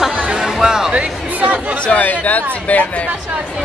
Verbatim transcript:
Doing well. Thank you so much. Sorry, that's the band name.